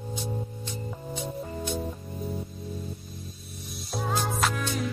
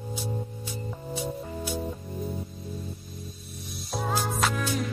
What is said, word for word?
(no speech)